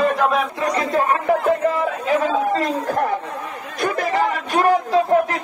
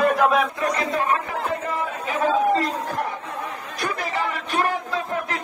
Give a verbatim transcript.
যাবেন কিন্তু